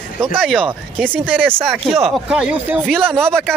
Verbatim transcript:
Então tá aí, ó. Quem se interessar aqui, ó. Vila Nova